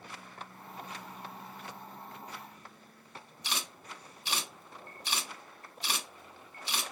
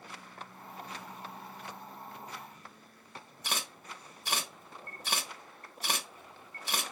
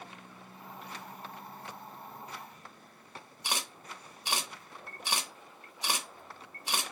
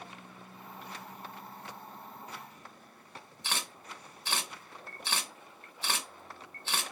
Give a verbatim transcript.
(no speech)